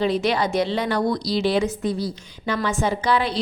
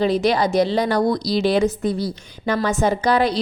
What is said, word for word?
ಗಳಿದೆ ಅದೆಲ್ಲ ನಾವು ಈಡೇರಿಸ್ತೀವಿ. ನಮ್ಮ ಸರ್ಕಾರ